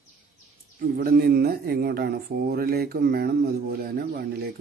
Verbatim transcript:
ഇവിടെ നിന്ന് എങ്ങോട്ടാണ് ഫോറിലേക്കും വേണം, അതുപോലെ തന്നെ വണ്ണിലേക്കും